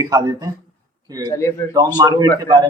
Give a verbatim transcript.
दिखा देते हैं। चलिए फिर टॉम मार्केट के बारे में